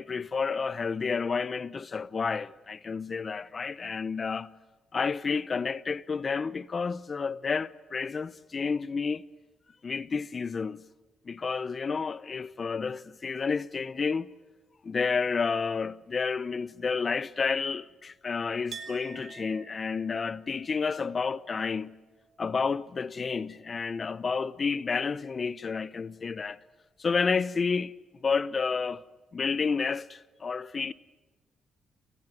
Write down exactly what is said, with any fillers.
prefer a healthy environment to survive. I can say that, right? And uh, I feel connected to them because uh, their presence change me with the seasons. Because you know, if uh, the season is changing, their uh, their means their lifestyle uh, is going to change, and uh, teaching us about time, about the change, and about the balance in nature. I can say that. So when I see bird uh, building nest or feeding